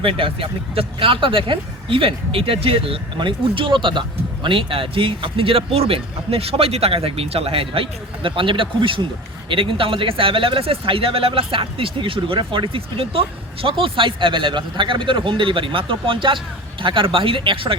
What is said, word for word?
ইভেন্টে আসি, আপনি জাস্ট কালারটা দেখেন, ইভেন এটার যে মানে উজ্জ্বলতাটা, মানে যেই আপনি যেটা পরবেন আপনি সবাই দিয়ে তাকায় থাকবে ইনশাল্লাহ। হ্যাঁ ভাই আপনার পাঞ্জাবিটা খুবই সুন্দর। এটা কিন্তু আমাদের কাছে অ্যাভেলেবেল আছে, সাইজ অ্যাভেলেবেল আছে আটত্রিশ থেকে শুরু করে ফর্টি সিক্স পর্যন্ত সকল সাইজ অ্যাভেলেবেল আছে। ঢাকার ভিতরে হোম ডেলিভারি মাত্র পঞ্চাশ, ঢাকার বাইরে একশো টাকা।